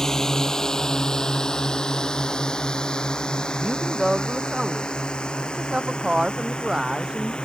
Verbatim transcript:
You can go to the Sony. Pick up a car from the garage and